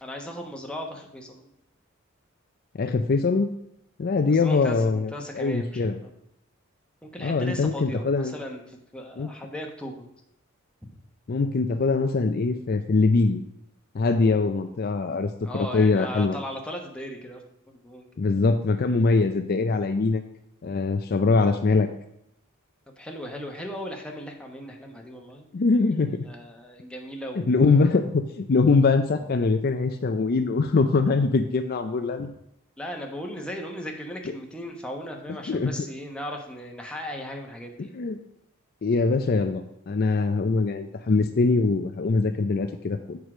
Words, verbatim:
انا عايز اخد مزرعه في اخر فيصل. اخر فيصل. لا دي بس منطقه يابا. منطقه اي سكنيه مش مشكله. هينفع. ممكن اه حته انت لسه ممكن فاضيه تاخدها. مثلا في في ممكن حدائق اكتوبر. ممكن تاخدها مثلا ايه في, في اللي بيه، هاديه ومنطقه اه يعني ارستقراطيه على طل حلوه. على طلعت الدائري كده برضه ممكن. بالظبط، مكان مميز، الدائري على يمينك، آه، الشبراوي على شمالك. طب حلو حلو حلو قوي الاحلام اللي احنا عاملين نحلمها دي والله. يعني آه، جميله و نقوم بقى نقوم بقى نسخن رغيفين عيش تموين وعلبة جبنة عمبور. لا انا بقول نذاكر نقوم نذاكر لنا كلمتين ينفعونا فاهم عشان بس ايه نعرف ن- نحقق اي حاجه من الحاجات دي. يا باشا يلا، انا هقوم أجا- انت حمستني وهقوم اذاكر دلوقتي كده كله.